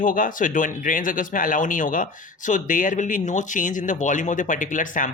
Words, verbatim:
होगा, सो ड्रेन्स अगर उसमें अलाउ नहीं होगा, so there will be no change in the volume of the particular sample